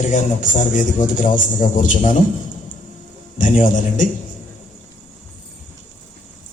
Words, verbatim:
గారిని ఒకసారి వేదిక వద్దకు రావాల్సిందిగా కోరుచున్నాను. ధన్యవాదాలండి.